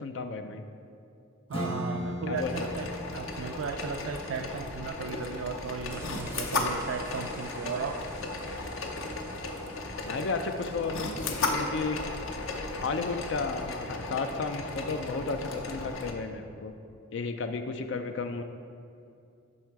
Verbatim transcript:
सुनता हूँ भाई भाई। हाँ हाँ, मेरे को भी क्या बोल अच्छा रहे लगता थे? है। मेरे को अच्छा लगता है सैड सॉन्ग सुनना कभी कभी, और तो ये जैसे सैड सॉन्ग सुनते हो आप। मैं भी अच्छा कुछ लोग उनकी हॉलीवुड का शॉर्ट सॉन्ग को तो बहुत अच्छा पसंद करते हैं भाई मेरे को। यही कभी खुशी कभी गम